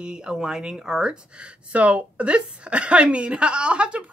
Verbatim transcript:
aligning art. So this, I mean, I'll have to